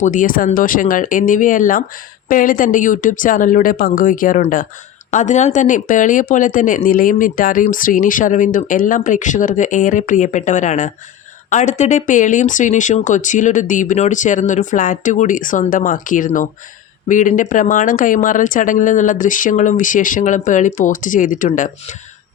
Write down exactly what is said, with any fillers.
പുതിയ സന്തോഷങ്ങൾ എന്നിവയെല്ലാം പേളി തൻ്റെ യൂട്യൂബ് ചാനലിലൂടെ പങ്കുവയ്ക്കാറുണ്ട്. അതിനാൽ തന്നെ പേളിയെപ്പോലെ തന്നെ നിലയും നിറ്റാരയും ശ്രീനിഷ് അരവിന്ദും എല്ലാം പ്രേക്ഷകർക്ക് ഏറെ പ്രിയപ്പെട്ടവരാണ്. അടുത്തിടെ പേളിയും ശ്രീനിഷും കൊച്ചിയിലൊരു ദ്വീപിനോട് ചേർന്നൊരു ഫ്ലാറ്റ് കൂടി സ്വന്തമാക്കിയിരുന്നു. വീടിൻ്റെ പ്രമാണം കൈമാറൽ ചടങ്ങിൽ നിന്നുള്ള ദൃശ്യങ്ങളും വിശേഷങ്ങളും പേളി പോസ്റ്റ് ചെയ്തിട്ടുണ്ട്.